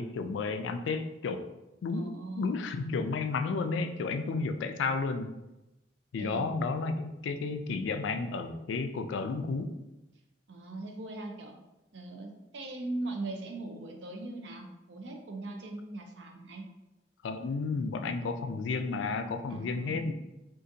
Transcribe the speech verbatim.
kiểu mời anh ăn Tết, kiểu, đúng đúng là, kiểu, may mắn luôn ấy, kiểu, anh không hiểu tại sao luôn. Thì đó, đó là cái cái kỷ niệm mà anh ở cái cột cờ Lũng Cú. À, thế vui ha, kiểu ờ, thế mọi người sẽ ngủ buổi tối như nào? Ngủ hết cùng nhau trên nhà sàn hả anh? Không, bọn anh có phòng riêng mà, có phòng riêng À, hết.